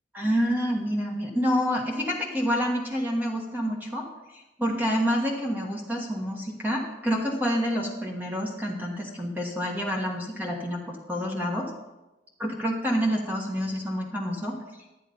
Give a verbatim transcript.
Ah, mira, mira. No, eh, fíjate que igual a mí Chayanne me gusta mucho, porque además de que me gusta su música, creo que fue de los primeros cantantes que empezó a llevar la música latina por todos lados, porque creo que también en Estados Unidos se hizo muy famoso.